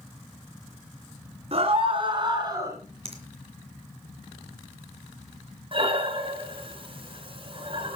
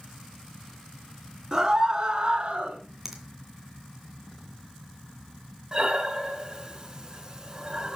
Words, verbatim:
(no speech)